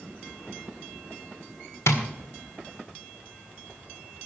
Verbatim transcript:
(no speech)